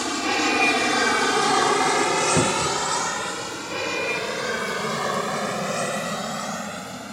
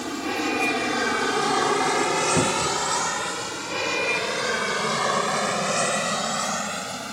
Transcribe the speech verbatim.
(no speech)